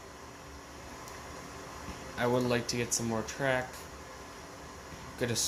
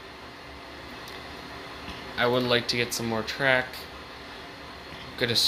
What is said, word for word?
I would like to get some more track. I'm gonna